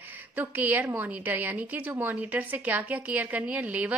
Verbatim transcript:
तो care monitor यानी कि जो मॉनिटर से क्या क्या केयर करनी है, लेवल